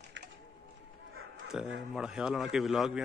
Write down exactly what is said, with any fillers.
ते माड़ा ख्याल होना कि व्लॉग भी